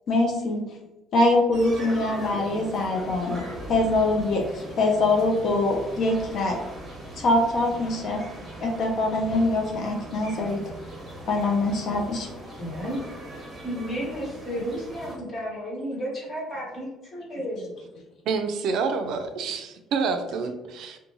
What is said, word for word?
مرسی. رأی خروج میگیرم برای زربانو هزار و یک هزار و دو یک رأی چاپ چاپ میشه. اتفاقی نمیافته. اک نذارید و من شب میشه. ام سی آر رو باش رفته بود